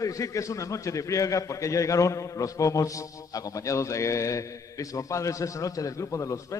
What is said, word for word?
decir que es una noche de briaga porque ya llegaron los pomos acompañados de mis compadres esta noche del grupo de los Red